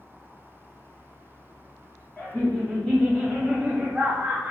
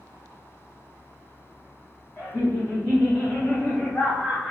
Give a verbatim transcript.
(no speech)